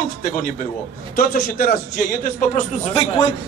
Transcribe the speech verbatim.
tego nie było. To, co się teraz dzieje, to jest po prostu zwykły